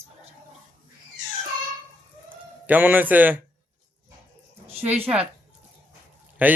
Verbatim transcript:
কেমন হয়েছে? সেই স্বাদ।